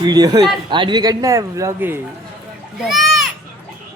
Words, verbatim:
Video advocate नाही blog आहे.